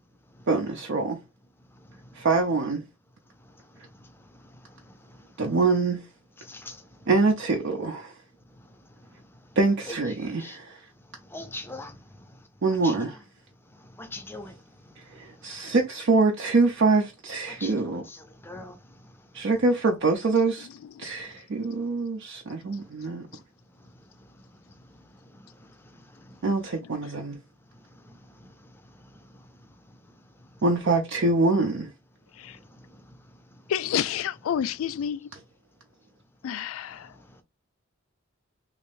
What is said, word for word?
bonus roll. five, one, the one, and a two. Bank three. Hey, Chula. One more. What you doing? Six, four, two, five, two. Silly girl. Should I go for both of those twos? I don't know. I'll take one of them. One, five, two, one. Oh, excuse me.